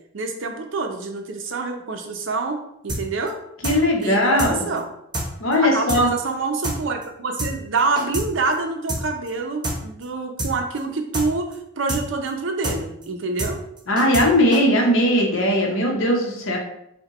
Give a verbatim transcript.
nesse tempo todo, de nutrição, reconstrução, entendeu? Que legal! Olha a só. A autorização, vamos supor, você dá uma blindada no teu cabelo do, com aquilo que tu projetou dentro dele, entendeu? Ai, amei, amei a ideia, meu Deus do céu.